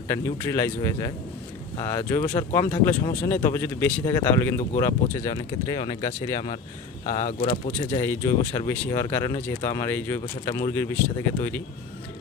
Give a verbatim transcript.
টা নিউট্রিলাইজ হয়ে যায়। জৈব সার কম থাকলে সমস্যা নেই, তবে যদি বেশি থাকে তাহলে কিন্তু গোড়া পচে যায়। অনেক ক্ষেত্রে অনেক গাছেরই আমার গোড়া পচে যায় এই জৈব সার বেশি হওয়ার কারণে, যেহেতু আমার এই জৈব সারটা মুরগির বিষ্ঠা থেকে তৈরি।